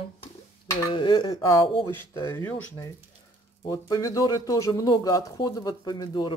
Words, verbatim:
А овощи-то южный. Вот помидоры тоже много отходов от помидоров.